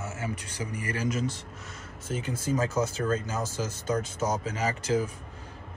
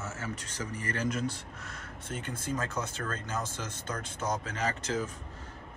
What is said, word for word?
uh, M two seventy-eight engines. So you can see my cluster right now says start, stop, and active.